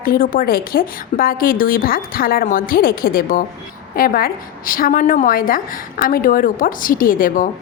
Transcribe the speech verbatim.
চাকলির উপর রেখে বাকি দুই ভাগ থালার মধ্যে রেখে দেব। এবার সামান্য ময়দা আমি ডোয়ের উপর ছিটিয়ে দেব।